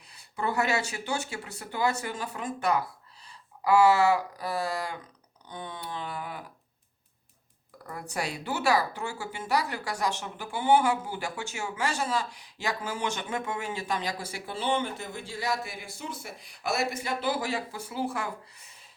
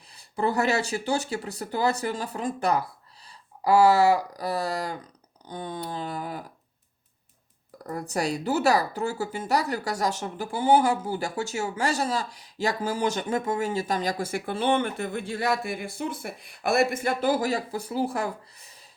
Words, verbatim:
про гарячі точки, про ситуацію на фронтах. А е, е, цей Дуда, тройку пентаклів, казав, що допомога буде, хоч і обмежена, як ми можемо, ми повинні там якось економити, виділяти ресурси, але після того, як послухав